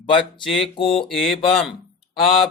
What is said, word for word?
बच्चे को एवं आप